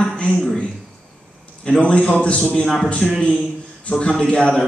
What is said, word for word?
not angry, and only hope this will be an opportunity for come to gather